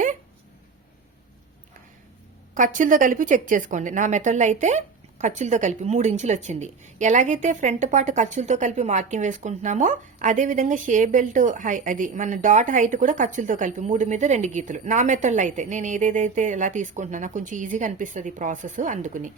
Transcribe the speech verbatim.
ఖర్చులతో కలిపి చెక్ చేసుకోండి. నా మెథడ్లో అయితే ఖర్చులతో కలిపి మూడు ఇంచులు వచ్చింది. ఎలాగైతే ఫ్రంట్ పార్ట్ ఖర్చులతో కలిపి మార్కింగ్ వేసుకుంటున్నామో అదే విధంగా షే బెల్ట్ హై అది మన డాట్ హైట్ కూడా ఖర్చులతో కలిపి మూడు మీద రెండు గీతలు. నా మెథడ్లో అయితే నేను ఏదేదైతే ఎలా తీసుకుంటున్నానో కొంచెం ఈజీగా అనిపిస్తుంది ఈ ప్రాసెస్ అందుకుని.